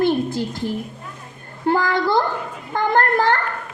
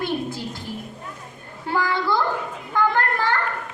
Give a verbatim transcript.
চিঠি। মা গো, আমার মা